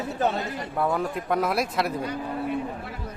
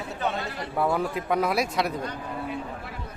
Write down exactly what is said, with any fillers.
বাউান্ন তিপ্পান্ন হলেই ছাড়ে দেবেন।